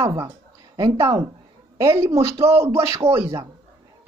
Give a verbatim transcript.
Então, ele mostrou duas coisas.